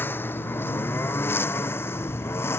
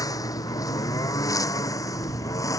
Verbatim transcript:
(no speech)